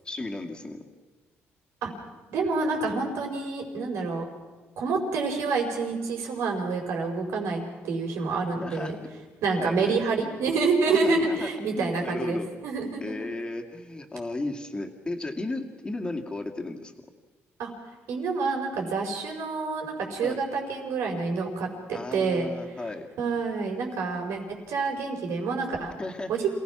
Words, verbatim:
趣味なんですね。あ、でもなんか本当に、なんだろう、こもってる日は一日ソファーの上から動かないっていう日もあるんで、なんかメリハリみたいななるほど。感じです。ええああ、いいですね。え、じゃあ犬、犬何飼われてるんですか？あ、犬はなんか雑種のなんか中はい。型犬ぐらいの犬を飼ってて、ああ、はい。はい、なんかめ、めっちゃ元気で、もうなんか、おじ